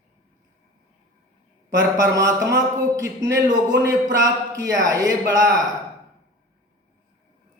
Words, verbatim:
पर परमात्मा को कितने लोगों ने प्राप्त किया, ये बड़ा